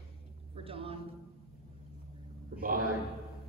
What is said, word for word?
For Dawn. For Bobby.